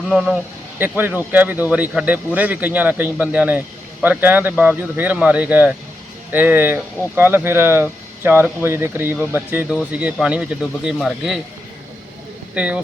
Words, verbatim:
ਉਹਨੂੰ ਇੱਕ ਵਾਰੀ ਰੋਕਿਆ ਵੀ, ਦੋ ਵਾਰੀ ਖੱਡੇ ਪੂਰੇ ਵੀ ਕਈਆਂ ਨਾ ਕਈ ਬੰਦਿਆਂ ਨੇ, ਪਰ ਕਹਿਣ ਦੇ ਬਾਵਜੂਦ ਫਿਰ ਮਾਰੇ ਗਏ। ਤੇ ਉਹ ਕੱਲ ਫਿਰ ਚਾਰ ਕੁ ਵਜੇ ਦੇ ਕਰੀਬ ਬੱਚੇ ਦੋ ਸੀਗੇ ਪਾਣੀ ਵਿੱਚ ਡੁੱਬ ਕੇ ਮਰ ਗਏ। ਤੇ